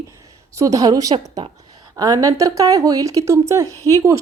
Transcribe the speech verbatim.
सुधारू शकता. नंतर काय होईल की तुमचं ही गोष्ट